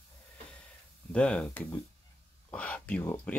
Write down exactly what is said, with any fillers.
Да, как бы пиво вредно.